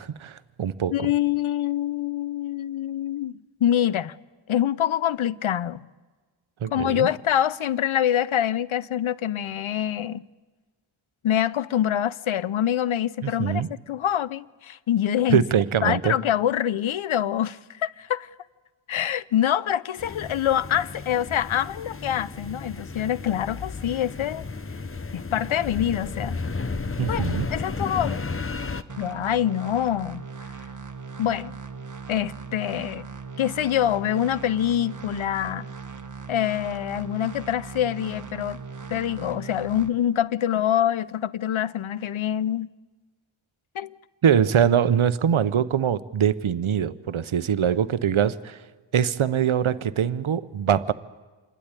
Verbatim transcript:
Un poco. Mm, mira, es un poco complicado. Ok. Como yo he estado siempre en la vida académica, eso es lo que me he, me he acostumbrado a hacer. Un amigo me dice, pero María, ese Ujú. es tu hobby. Y yo dije, ¿en serio? Ay, pero Técnicamente. qué aburrido. No, pero es que ese es lo hace, eh, o sea, amas lo que haces, ¿no? Entonces yo le, claro que sí, ese es parte de mi vida, o sea, bueno, ese es tu hobby. Yo, ay, no. Bueno, este, qué sé yo, veo una película, eh, alguna que otra serie, pero te digo, o sea, veo un, un capítulo hoy, otro capítulo la semana que viene. Sí, o sea, no, no es como algo como definido, por así decirlo, algo que tú digas, esta media hora que tengo va para